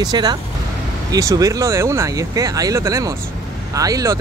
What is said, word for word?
y subirlo de una, y es que ahí lo tenemos, ahí lo